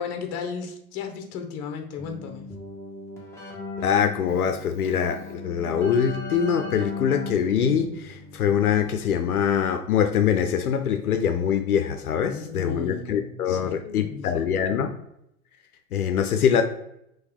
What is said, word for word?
Bueno, ¿qué tal? ¿Qué has visto últimamente? Cuéntame. Ah, ¿cómo vas? Pues mira, la última película que vi fue una que se llama Muerte en Venecia. Es una película ya muy vieja, ¿sabes? De un Mm, sí. escritor italiano. Eh, no sé si la...